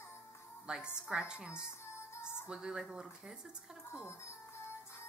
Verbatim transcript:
like scratchy and squiggly like the little kids. It's kind of cool.